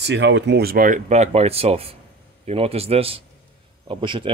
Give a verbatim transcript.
See how it moves by back by itself. You notice this? I'll push it in.